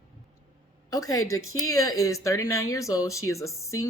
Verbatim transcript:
Okay, Dakia is thirty-nine years old. She is a single